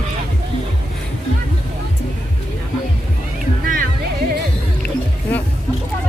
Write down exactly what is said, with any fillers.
หนาวดิ